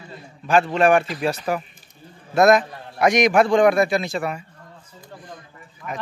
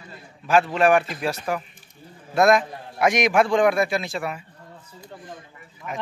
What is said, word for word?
भात बुलावार थी व्यस्त दादा आज भात बुलावार दायित्व नीचे तमें